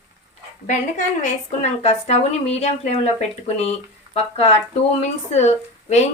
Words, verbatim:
బెండకాయను వేసుకున్నాక స్టవ్ని మీడియం ఫ్లేమ్లో పెట్టుకుని ఒక టూ మినిట్స్ వేయి